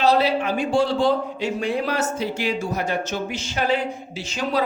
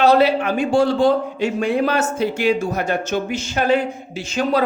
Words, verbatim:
তাহলে আমি বলবো এই মে মাস থেকে দু হাজার চব্বিশ সালে ডিসেম্বর